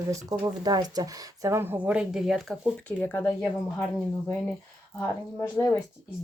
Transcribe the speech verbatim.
обов'язково вдасться. Це вам говорить дев'ятка кубків, яка дає вам гарні новини, гарні можливості.